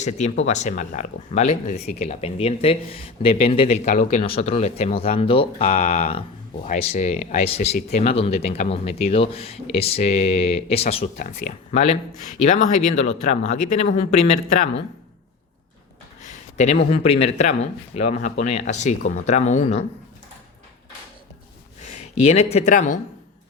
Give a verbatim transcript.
ese tiempo va a ser más largo, ¿vale? Es decir, que la pendiente depende del calor que nosotros le estemos dando a, pues a, ese, a ese sistema donde tengamos metido ese, esa sustancia, ¿vale? Y vamos a ir viendo los tramos. Aquí tenemos un primer tramo, tenemos un primer tramo, lo vamos a poner así como tramo uno, y en este tramo